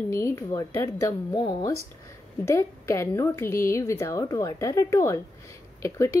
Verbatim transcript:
need water the most, they cannot live without water at all. Aquatic